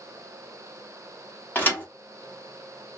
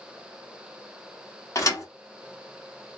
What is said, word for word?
(no speech)